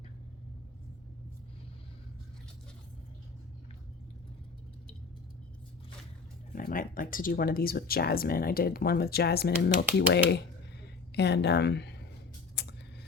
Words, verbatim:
And I might like to do one of these with jasmine. I did one with jasmine and Milky Way and um,